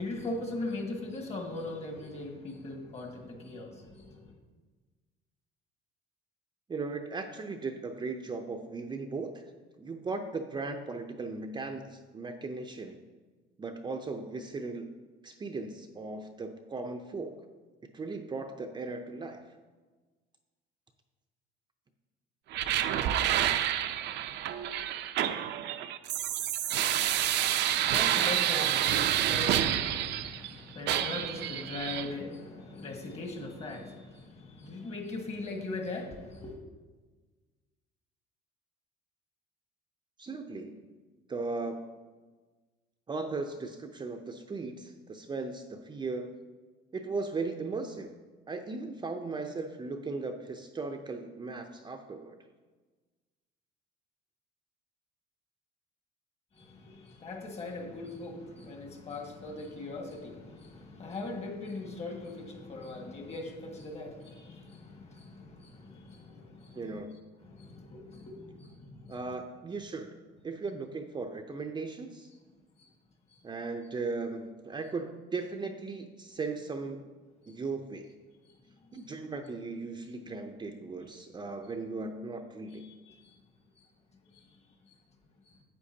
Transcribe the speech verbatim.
Did you focus on the major figures or more on the everyday people caught in the chaos? You know, it actually did a great job of weaving both. You got the grand political mechanics, machination, but also visceral experience of the common folk. It really brought the era to life. That's the best kind of storytelling, when it's not just a dry re- recitation of facts. Did it make you feel like you were there? Absolutely. The author's description of the streets, the smells, the fear, it was very immersive. I even found myself looking up historical maps afterward. That's a sign of good book when it sparks further curiosity. I haven't dipped into historical fiction for a while. Maybe I should consider that. You know, uh, you should. If you're looking for recommendations, and um, I could definitely send some your way. What genre do you usually gravitate towards uh, when you are not reading?